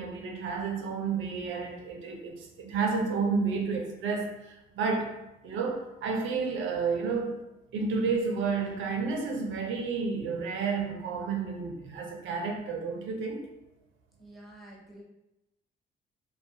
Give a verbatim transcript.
I mean, it has its own way, and it, it, it's, it has its own way to express. But, you know, I feel, uh, you know, in today's world, kindness is very rare and common in, as a character, don't you think? Yeah, I agree.